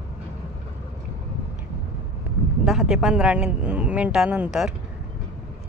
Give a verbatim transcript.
दहा ते पंधरा मिनटानंतर